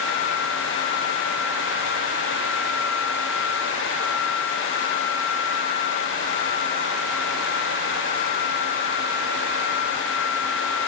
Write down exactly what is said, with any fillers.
(no speech)